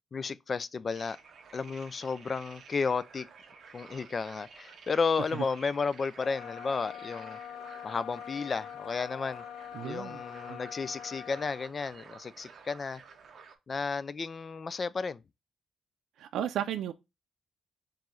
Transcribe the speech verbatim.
music festival na alam mo yung sobrang chaotic kung ika nga. Pero alam mo memorable pa rin. Halimbawa, yung mahabang pila o kaya naman yung Hmm. nagsisiksikan na ganyan, siksik ka na, na naging masaya pa rin. Oo, sa'kin yung